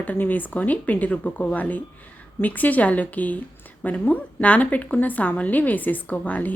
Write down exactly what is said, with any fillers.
వాటర్ని వేసుకొని పిండి రుబ్బుకోవాలి. మిక్సీ జార్లోకి మనము నానబెట్టుకున్న సామల్ని వేసేసుకోవాలి.